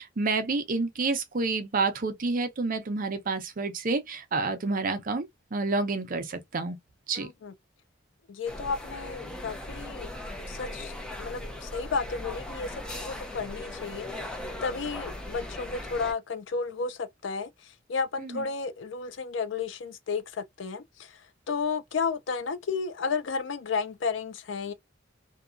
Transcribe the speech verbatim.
मैं भी in case कोई बात होती है तो मैं तुम्हारे पासवर्ड से अ, तुम्हारा अकाउंट अ, लॉगिन कर सकता हूँ। जी। हुँ, हुँ। ये तो आपने काफ़ी सच मतलब सही बातें बोली कि ये सब चीज़ें तो करनी चाहिए, तभी बच्चों पे थोड़ा कंट्रोल हो सकता है या अपन हुँ, हुँ। थोड़े रूल्स एंड रेगुलेशंस देख सकते हैं। तो क्या होता है ना कि अगर घर में ग्रैंड पेरेंट्स हैं